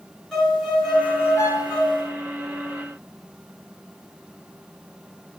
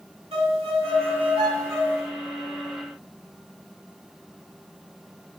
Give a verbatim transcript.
(no speech)